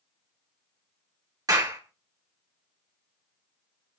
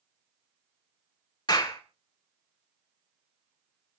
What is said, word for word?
(no speech)